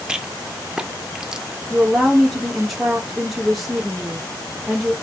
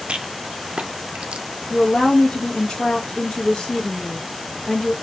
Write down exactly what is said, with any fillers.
You allow me to be entrapped into receiving you, and your